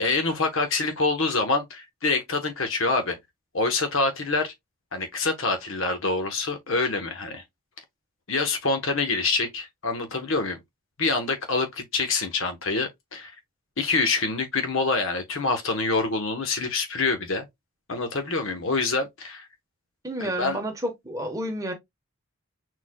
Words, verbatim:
E, en ufak aksilik olduğu zaman direkt tadın kaçıyor abi. Oysa tatiller, hani kısa tatiller doğrusu öyle mi hani? Ya spontane gelişecek, anlatabiliyor muyum? Bir anda alıp gideceksin çantayı. iki üç günlük bir mola yani. Tüm haftanın yorgunluğunu silip süpürüyor bir de. Anlatabiliyor muyum? O yüzden e, Bilmiyorum, ben bana çok uymuyor.